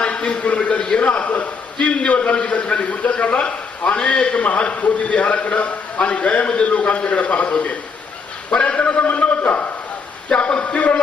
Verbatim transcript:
तीन किलोमीटर येणं असं तीन दिवस आम्ही त्या ठिकाणी मोर्चा काढला. अनेक महाग होती बिहाराकडं आणि गयामध्ये लोक आमच्याकडे पाहत होते. पर्यटनाचं म्हणणं होतं की आपण तीव्र